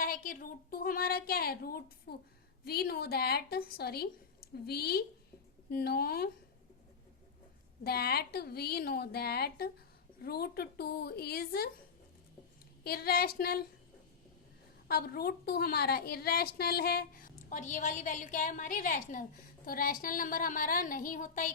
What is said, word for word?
है कि root two हमारा क्या है, root we know that sorry we know that we know that root two is irrational. अब रूट टू हमारा इर्रेशनल है और ये वाली वैल्यू क्या है हमारी, रैशनल। तो रैशनल नंबर हमारा नहीं होता